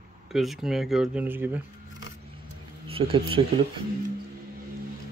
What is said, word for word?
gözükmüyor gördüğünüz gibi. Soketi sökülüp